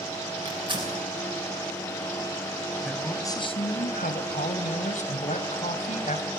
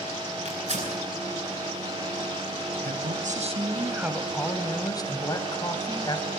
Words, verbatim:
The Oxy smoothie, how about pollinators and black coffee after